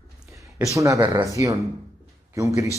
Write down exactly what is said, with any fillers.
Es una aberración que un cristiano